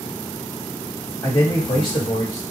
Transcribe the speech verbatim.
I didn't replace the boards.